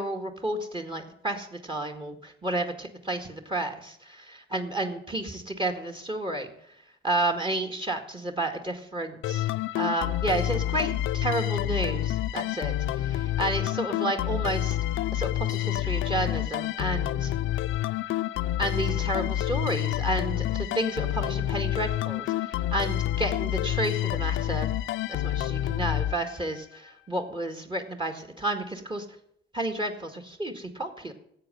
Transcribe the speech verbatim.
all reported in like the press at the time or whatever took the place of the press, and, and pieces together the story. Um, and each chapter is about a different, um, yeah, it's, it's great, terrible news, that's it. And it's sort of like almost a sort of potted history of journalism and and these terrible stories and the things that were published in Penny Dreadfuls, and getting the truth of the matter as much as you can know versus what was written about at the time, because of course Penny Dreadfuls were hugely popular.